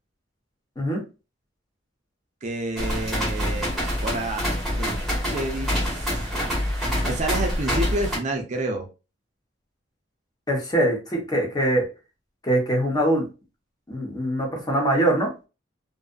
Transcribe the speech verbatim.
Ujú. Que para que, que, que sales al principio y al final, creo. El sheriff, sí, que, que, que, que es un adulto, una persona mayor, ¿no?